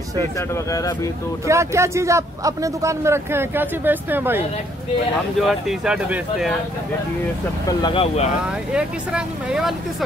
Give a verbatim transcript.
T shirt वगैरह भी। तो क्या क्या चीज आप अपने दुकान में रखे हैं, क्या चीज बेचते हैं भाई? हम जो है टी शर्ट बेचते हैं, देखिए सब पर लगा हुआ है। ये किस रंग में, ये वाली टी शर्ट?